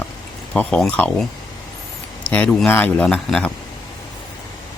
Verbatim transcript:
เพราะของเขาแท้ดูง่ายอยู่แล้วนะนะครับ